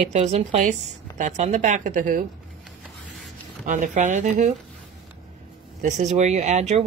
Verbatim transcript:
Get those in place. That's on the back of the hoop. On the front of the hoop, this is where you add your